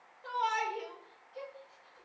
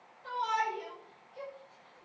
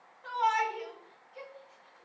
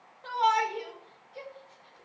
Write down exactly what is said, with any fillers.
How are you?